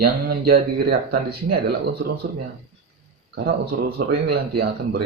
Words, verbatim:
Yang menjadi reaktan di sini adalah unsur-unsurnya. Karena unsur-unsur ini nanti yang akan ber